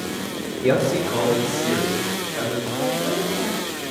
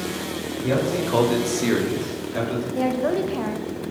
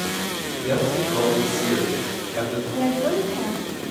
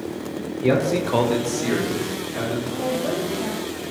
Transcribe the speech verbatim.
He also called it Siri.